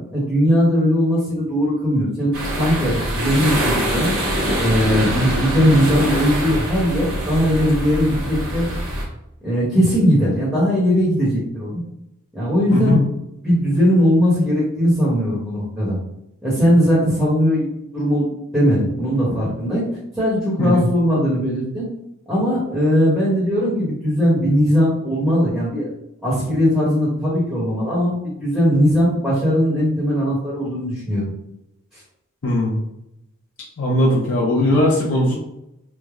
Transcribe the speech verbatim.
E, dünyada öyle olmasıyla doğru kılmıyor. Sen tam tersi, senin mesela, güzel insanın öldüğü her yer daha ileri bir yere gidecekler, e, kesin gider. Yani daha ileriye gidecektir onu. Yani o yüzden bir düzenin olması gerektiğini savunuyorum bu noktada. Ya sen de zaten savunuyor durumu demedin. Bunun da farkındayım. Sadece çok rahatsız olmadığını belirttin. Ama e, ben de diyorum ki bir düzen, bir nizam olmalı. Yani bir askeri tarzında tabii ki olmamalı ama bir düzen, nizam başarının en temel anahtarı olduğunu düşünüyorum. Hmm, anladım ya, bu üniversite konusu